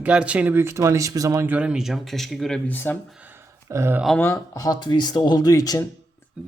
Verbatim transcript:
Gerçeğini büyük ihtimalle hiçbir zaman göremeyeceğim. Keşke görebilsem. Ee, ama Hot Wheels'te olduğu için